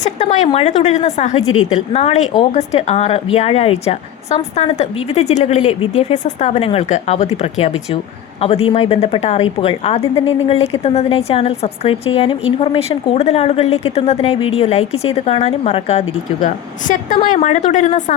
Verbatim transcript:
ശക്തമായ മഴ തുടരുന്ന സാഹചര്യത്തിൽ നാളെ ഓഗസ്റ്റ് ആറ് വ്യാഴാഴ്ച സംസ്ഥാനത്ത് വിവിധ ജില്ലകളിലെ വിദ്യാഭ്യാസ സ്ഥാപനങ്ങൾക്ക് അവധി പ്രഖ്യാപിച്ചു. അവധിയുമായി ബന്ധപ്പെട്ട അറിയിപ്പുകൾ ആദ്യം തന്നെ നിങ്ങളിലേക്ക് എത്തുന്നതിനായി ചാനൽ സബ്സ്ക്രൈബ് ചെയ്യാനും ഇൻഫർമേഷൻ കൂടുതൽ ആളുകളിലേക്ക് എത്തുന്നതിനായി വീഡിയോ ലൈക്ക് ചെയ്ത് കാണാനും മറക്കാതിരിക്കുക. ശക്തമായ മഴ തുടരുന്ന